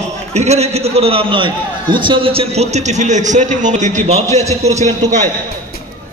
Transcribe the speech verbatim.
এখানে কিন্তু কোনো রান নয়। উৎসাহ দিচ্ছেন প্রত্যেকটি ফিল্ডে এক্সাইটিং মোমেন্ট। তিনটি বাউন্ডারি অ্যাচিভ করেছিলেন টোকাই।